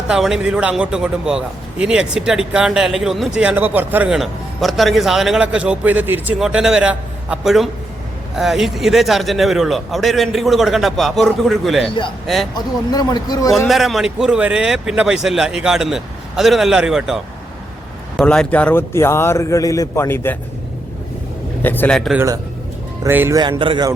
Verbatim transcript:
തവണയും ഇതിലൂടെ അങ്ങോട്ടും ഇങ്ങോട്ടും പോകാം. ഇനി എക്സിറ്റ് അടിക്കാണ്ട് അല്ലെങ്കിൽ ഒന്നും ചെയ്യാണ്ടപ്പോൾ പുറത്തിറങ്ങണം. പുറത്തിറങ്ങി സാധനങ്ങളൊക്കെ ഷോപ്പ് ചെയ്ത് തിരിച്ചിങ്ങോട്ട് തന്നെ വരാം. അപ്പോഴും ഇതേ ചാർജ് തന്നെ വരുള്ളൂ. അവിടെ ഒരു എൻട്രി കൂടി കൊടുക്കണ്ടപ്പോ അപ്പൊ ഉറുപ്പി കൊടുക്കൂലേ? ഏഹ് ഒന്നര മണിക്കൂർ ഒന്നര മണിക്കൂർ വരെ പിന്നെ പൈസ ഇല്ല ഈ കാർഡിന്ന്. അതൊരു നല്ല അറിവ് കേട്ടോ. തൊള്ളായിരത്തി അറുപത്തി ആറുകളിൽ പണിത എക്സലേറ്ററുകൾ റെയിൽവേ അണ്ടർഗ്രൗണ്ട്